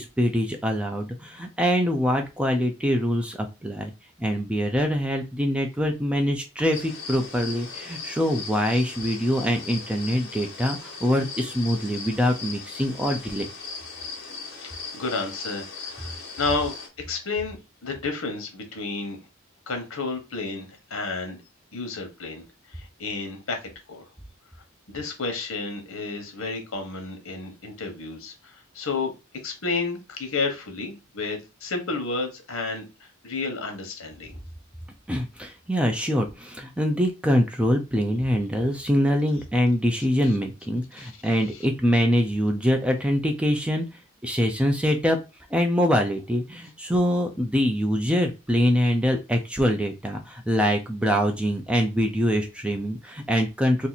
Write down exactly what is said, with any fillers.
speed is allowed, and what quality rules apply, and bearer help the network manage traffic properly, so voice video and internet data work smoothly without mixing or delay. Good answer. Now, explain the difference between control plane and user plane in packet core. This question is very common in interviews. So, explain carefully with simple words and real understanding. Yeah, sure. And the control plane handles signaling and decision making, and it manages user authentication, session setup, and mobility. So the user plane handle actual data like browsing and video streaming, and control